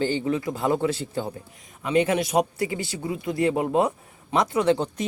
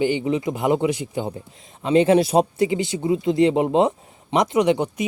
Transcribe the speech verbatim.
এইগুলো একটু ভালো করে শিখতে হবে। আমি এখানে সব থেকে বেশি গুরুত্ব দিয়ে বলবো মাত্র দেখো তিন